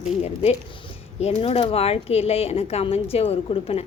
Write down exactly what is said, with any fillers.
அப்படிங்கிறது என்னோடய வாழ்க்கையில் எனக்கு அமைஞ்ச ஒரு கொடுப்பனை.